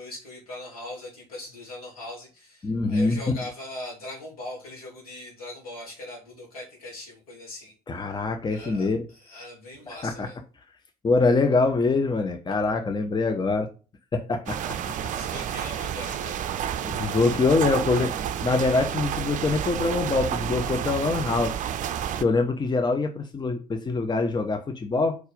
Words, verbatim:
Depois que eu ia pra Lan House, eu tinha P S dois na Lan House. Uhum. Aí eu jogava Dragon Ball, aquele jogo de Dragon Ball, acho que era Budokai Tenkaichi, uma coisa assim. Caraca, é isso Era, mesmo. era bem massa, velho. Pô, era legal mesmo, mano. Caraca, lembrei agora. Desbloqueou mesmo. pô, le- Na verdade, não desbloqueou nem foi o Dragon Ball, que desbloqueou pela Lan House. Eu lembro que geral ia pra esses lu- pra esses lugares jogar futebol.